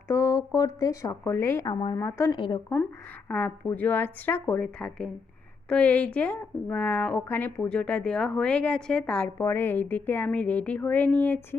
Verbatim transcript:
করতে সকলেই আমার মতন এরকম পুজো আর্চা করে থাকেন। তো এই যে ওখানে পুজোটা দেওয়া হয়ে গেছে, তারপরে এইদিকে আমি রেডি হয়ে নিয়েছি।